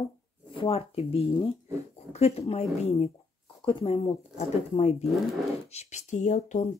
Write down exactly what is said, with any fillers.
foarte bine, cu cât mai bine, cu cât mai mult, atât mai bine și peste el ton